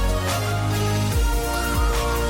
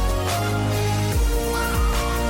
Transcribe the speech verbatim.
(no speech)